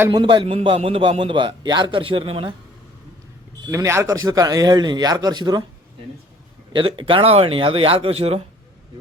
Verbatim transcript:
ಅಲ್ಲಿ ಮುಂದೆ ಬಾ ಇಲ್ಲಿ ಮುಂದೆ ಬಾ ಮುಂದೆ ಬಾ ಮುಂದೆ ಬಾ ಯಾರು ಕರ್ಸಿದ್ರು ನಿಮ್ಮನ್ನ ನಿಮ್ಮನ್ನ ಯಾರು ಕರ್ಸಿದ್ರು ಹೇಳಿ ಯಾರು ಕರ್ಸಿದ್ರು ಎದು ಕನ್ನಡ ಹೇಳಿ ಅದು ಯಾರು ಕರ್ಸಿದ್ರು